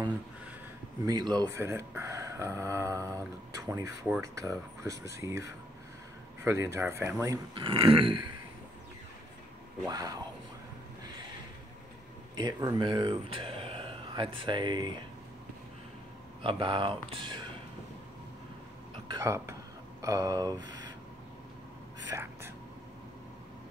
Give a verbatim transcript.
Meatloaf in it, uh, the twenty-fourth of Christmas Eve for the entire family. Wow. It removed, I'd say, about a cup of fat.